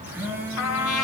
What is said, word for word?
(no speech)